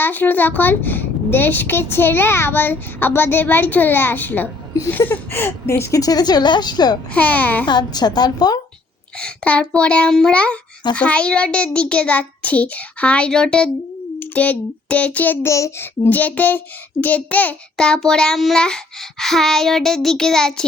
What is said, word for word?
আসলো তখন দেশকে ছেড়ে আবার আমাদের বাড়ি চলে আসলো। দেশকে ছেড়ে চলে আসলো? হ্যাঁ। আচ্ছা, তারপর? তারপরে আমরা হাই রোডের দিকে যাচ্ছি। হাই রোডের যেতে যেতে তারপরে আমরা হাই রোডের দিকে যাচ্ছি।